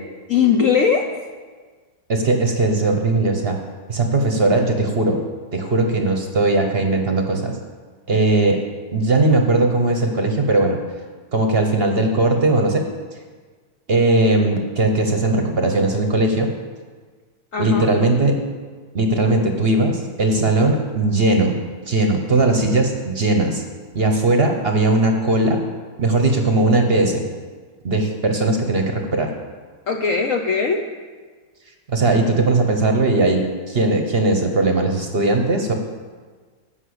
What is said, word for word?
¿Inglés? Es que, es que es horrible, o sea, esa profesora, yo te juro, te juro que no estoy acá inventando cosas. Eh, ya ni me acuerdo cómo es el colegio, pero bueno, como que al final del corte, o no sé, eh, que, que se hacen recuperaciones en el colegio, Ajá. literalmente, literalmente tú ibas, el salón lleno, lleno, todas las sillas llenas, y afuera había una cola, mejor dicho, como una E P S de personas que tenían que recuperar. Ok, ok. O sea, y tú te pones a pensarlo y ahí, ¿quién, quién es el problema? ¿Los estudiantes o...?